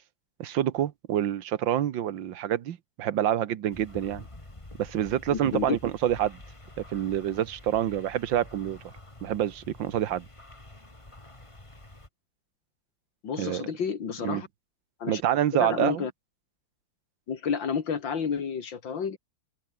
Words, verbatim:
السودوكو والشطرنج والحاجات دي بحب العبها جدا جدا يعني. بس بالذات لازم طبعا يكون قصادي حد. في ال- بالذات الشطرنج ما بحبش العب كمبيوتر، بحب يكون قصادي حد. بص يا آه، صديقي بصراحه، مم. انا ما شايف تعالى ننزل كده على انا ممكن القهوة. ممكن لا انا ممكن اتعلم الشطرنج